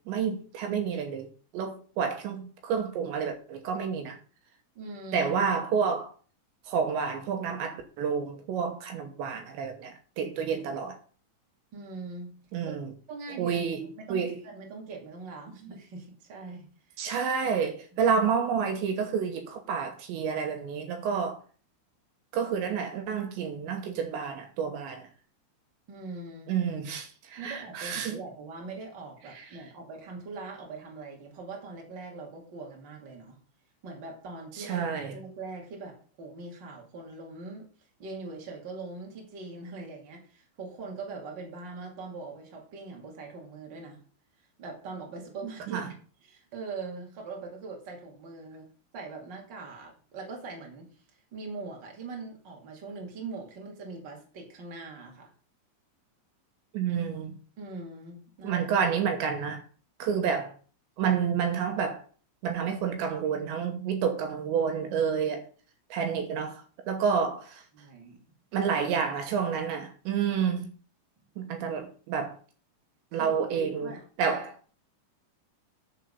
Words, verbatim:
ไม่ แทบไม่มีอะไรเลย แล้วกวาดเครื่อง เครื่องปรุงอะไรแบบนี้ก็ไม่มีนะ อืแต่ว่าม พวกของหวาน พวกน้ำอัดลม พวกขนมหวาน อะไรแบบเนี้ย ติดตู้เย็นตลอด อืม ก็ อืม ก็ง่ายดคุี ย ไม่ตค้อุย ง ไม่ต้องเก็บ ไม่ต้องล้าง ใช่ ใช่ เวลาเม้าท์มอยที ก็คือหยิบเข้าปากที อะไรแบบนี้ แล้วก็ ก็คือนั่นแหละ นั่งกิน นั่งกินจนบานอะ ตัวบานอะ อืม อืม ไม่ได้ออกไป ส่วนใหญ่ เพราะว่าไม่ได้ออกแบบ เหมือนออกไปทำธุระ ออกไปทำอะไรอย่างงี้ เพราะว่าตอนแรก ๆ เราก็กลัวกันมากเลยเนาะ เหมือนแบบตอนที่ใชมันเป็นช่ว่ งแรก ๆ ที่แบบ โอ้โฮ มีข่าวคนล้ม ยืนอยู่เฉย ๆ ก็ล้มที่จีน อะไรอย่างเงี้ย ทุกคนก็แบบว่าเป็นบ้ามาก ตอนโบออกไปช็อปปิงอะ โบใส่ถุงมือด้วยนะ แบบตอนออกไปซูเปอร์ มาร์คเก็ต ค่ะ เออ ขับรถไปก็คือแบบใส่ถุงมือ ใส่แบบหน้ากาก แล้วก็ใส่เหมือนมีหมวกอะที่มันออกมาช่วงหนึ่ง ที่หมวกที่มันจะมีพลาสติกข้างหน้าอะค่ะ อืม อืม นั่นแมหันละ ก็อันนี้เหมือนกันนะ คือแบบมัน มันทั้งแบบ มันทำให้คนกังวล ทั้งวิตกกังวลเอย panic เนาะ แล้วก็ ใช่ มันหลายอย่างอะช่วงนั้นน่ะ อืม มันอันต ร แบบ เรคืาอ เอง ด้วย แต่